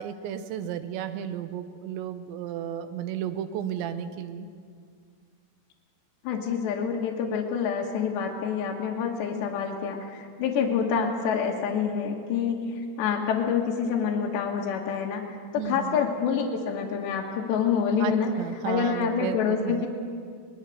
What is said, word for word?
एक ऐसे ज़रिया है लोगों लोग अ, मने लोगों को मिलाने के लिए। हाँ जी, ज़रूर, ये तो बिल्कुल अ, सही बात कही आपने, बहुत सही सवाल किया। देखिए, होता अक्सर ऐसा ही है कि अ, कभी-कभी किसी से मनमुटाव हो जाता है ना, तो हुँ, हुँ। ख़ासकर होली के समय पे मैं आपको कहूँ, होली में ना अच्छा, अगर हाँ, मैं अपने ये तो पड़ोसियों है। की